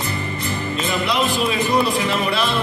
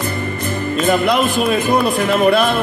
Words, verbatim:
El aplauso de todos los enamorados.